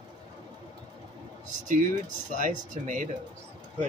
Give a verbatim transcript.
Stewed sliced tomatoes.